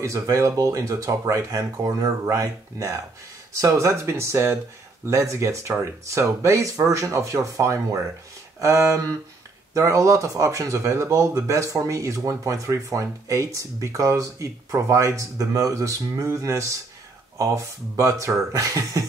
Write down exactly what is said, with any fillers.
is available in the top right hand corner right now. So that's been said, let's get started. So base version of your firmware. Um, there are a lot of options available. The best for me is one point three point eight because it provides the, mo the smoothness of butter.